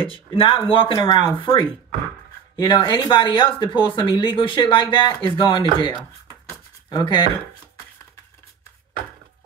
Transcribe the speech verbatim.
not walking around free. You know, anybody else that pulls some illegal shit like that is going to jail. Okay?